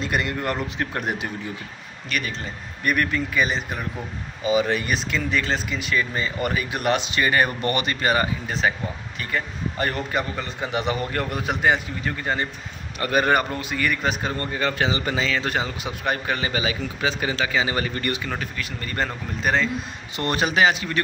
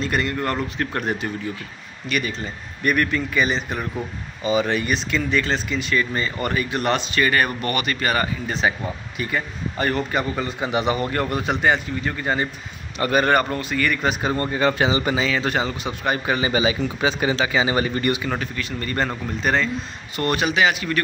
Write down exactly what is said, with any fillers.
नहीं करेंगे क्योंकि आप लोग स्किप कर देते हो वीडियो पे। ये देख लें बेबी पिंक कह लें इस कलर को, और ये स्किन देख लें स्किन शेड में, और एक जो लास्ट शेड है वो बहुत ही प्यारा इंडस एक्वा। ठीक है, आई होप कि आपको कलर्स का अंदाज़ा हो गया होगा। तो चलते हैं आज की वीडियो की जानिब। अगर आप लोगों से ये रिक्वेस्ट करूँगा कि अगर आप चैनल पर नए हैं तो चैनल को सब्सक्राइब कर लें, बेल आइकन को प्रेस करें ताकि आने वाली वीडियोज़ की नोटिफिकेशन मेरी बहनों को मिलते रहें। सो चलते हैं आज की वीडियो